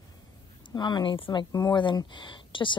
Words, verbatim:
I'm gonna need to make more than just